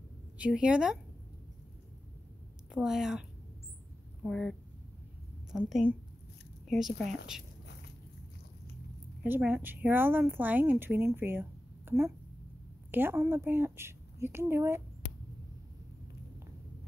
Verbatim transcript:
Did you hear them? Fly off. Or something. Here's a branch. Here's a branch. Hear all them flying and tweeting for you. Come on. Get on the branch. You can do it.